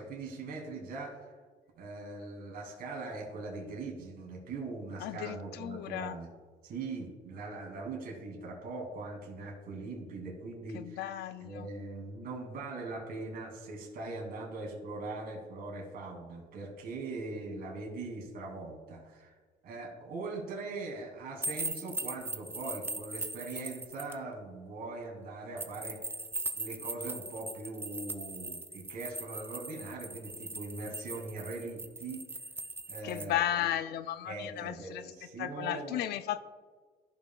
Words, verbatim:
quindici metri già eh, la scala è quella dei grigi, non è più una scala molto naturale. Sì, la, la, la luce filtra poco anche in acque limpide, quindi che bello. Eh, non vale la pena se stai andando a esplorare flora e fauna, perché la vedi stravolta. Eh, oltre ha senso quando poi con l'esperienza vuoi andare a fare le cose un po' più che escono dall'ordinario, quindi tipo immersioni in relitti. Che eh, bello, mamma mia, deve essere spettacolare. Tu le hai mai fatte?